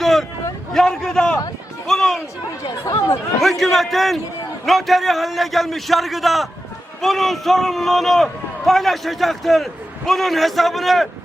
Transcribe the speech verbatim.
Yargıda bunun hükümetin noteri haline gelmiş yargıda bunun sorumluluğunu paylaşacaktır. Bunun hesabını